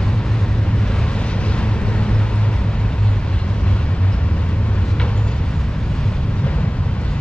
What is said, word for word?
(no speech)